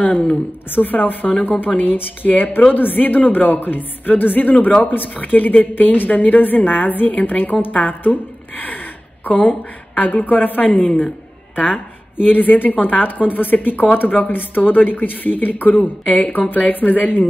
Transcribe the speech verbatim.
Sulforalfano é um componente que é produzido no brócolis. Produzido no brócolis porque ele depende da mirosinase entrar em contato com a glucorafanina, tá? E eles entram em contato quando você picota o brócolis todo ou liquidifica ele cru. É complexo, mas é lindo.